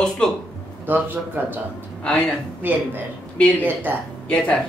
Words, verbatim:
Dostluk. Dostluk kazandı. Aynen. Ver ver. Bir yeter. Yeter.